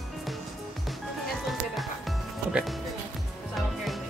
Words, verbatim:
Okay.